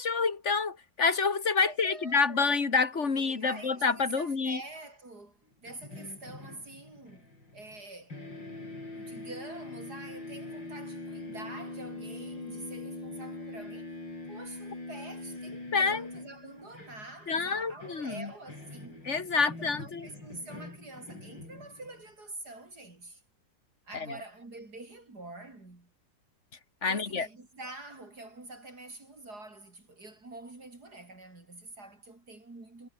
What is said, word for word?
cachorro, então. Cachorro você vai ter que dar banho, dar E comida, aí botar de pra esse dormir. aspecto, dessa questão assim, é, digamos, ah, eu tenho vontade de cuidar de alguém, de ser responsável por alguém. Poxa, um pet tem Pé, tantos abandonados ao tanto. léu, assim. Exato, Não, não tanto. precisa ser uma criança. Entre na fila de adoção, gente. É. Agora, um bebê reborn. E assim, Amiga, é bizarro que alguns até mexem os olhos. E tipo, eu morro de medo de boneca, né, amiga? Você sabe que eu tenho muito